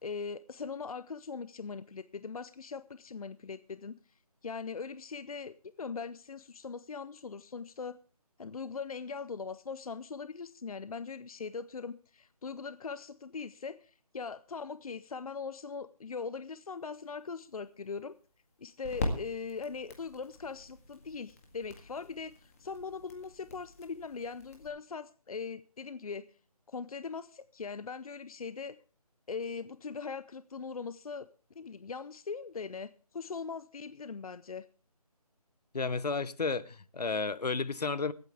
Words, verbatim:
Ee, sen ona arkadaş olmak için manipüle etmedin. Başka bir şey yapmak için manipüle etmedin. Yani öyle bir şeyde bilmiyorum, bence senin suçlaması yanlış olur. Sonuçta hani duygularına engel de olamazsın. Hoşlanmış olabilirsin yani. Bence öyle bir şeyde, atıyorum, duyguları karşılıklı değilse, ya tamam okey, sen benden hoşlanıyor olabilirsin ama ben seni arkadaş olarak görüyorum. İşte e, hani duygularımız karşılıklı değil demek var. Bir de sen bana bunu nasıl yaparsın da bilmem ne. Yani duygularını sen e, dediğim gibi kontrol edemezsin ki. Yani bence öyle bir şeyde e, bu tür bir hayal kırıklığına uğraması, ne bileyim, yanlış demeyeyim de yine hoş olmaz diyebilirim bence. Ya mesela işte e, öyle bir senaryoda